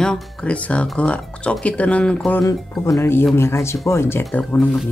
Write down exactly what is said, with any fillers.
그래서 그 쫓기 뜨는 그런 부분을 이용해 가지고 이제 떠보는 겁니다.